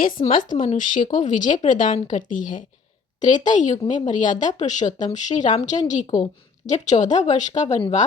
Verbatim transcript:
इस मस्त मनुष्य को विजय प्रदान करती है। त्रेता युग में मर्यादा पुरुषोत्तम श्री रामचंद्र जी को जब चौदह वर्ष का वनवास